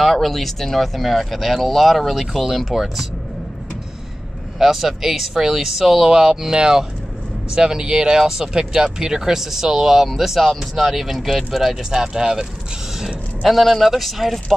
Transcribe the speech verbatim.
not released in North America. They had a lot of really cool imports. I also have Ace Frehley's solo album now, seventy-eight. I also picked up Peter Criss's solo album. This album's not even good, but I just have to have it. And then another side of